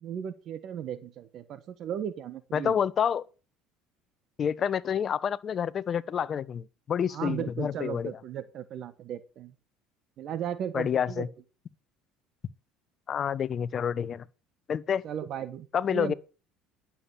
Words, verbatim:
Movie को theatre में देखने चलते हैं, परसों चलोगे क्या? मैं मैं फ्री तो हूँ। बोलता हूँ थिएटर में तो नहीं, अपन अपने घर पे प्रोजेक्टर लाके देखेंगे, बड़ी हाँ स्क्रीन पे, बिल्कुल, घर पे ही, चलो फिर बढ़िया। प्रोजेक्टर पे लाके देखते हैं। मिला जाए फिर बढ़िया परसों। से। हाँ देखेंगे, चलो ठीक है ना। मिलते। चलो बाय। कब नहीं, मिलोगे?